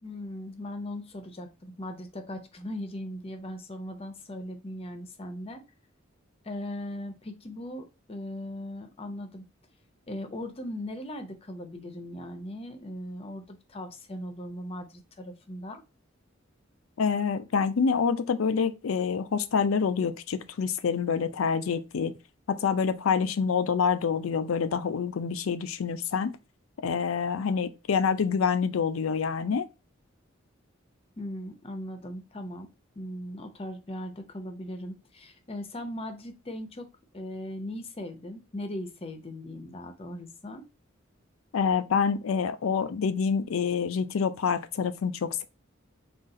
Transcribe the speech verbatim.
Hmm, ben de onu soracaktım. Madrid'de kaç gün ayırayım diye ben sormadan söyledin yani sen de. Ee, peki bu e, anladım. Ee, orada nerelerde kalabilirim yani? Ee, orada bir tavsiyen olur mu Madrid tarafında? Ee, yani yine orada da böyle e, hosteller oluyor, küçük turistlerin böyle tercih ettiği. Hatta böyle paylaşımlı odalar da oluyor, böyle daha uygun bir şey düşünürsen. Ee, hani genelde güvenli de oluyor yani. Hmm, anladım. Tamam. Hmm, o tarz bir yerde kalabilirim. Ee, sen Madrid'de en çok e, neyi sevdin? Nereyi sevdin diyeyim daha doğrusu. Ee, ben e, o dediğim e, Retiro Park tarafını çok sevdim.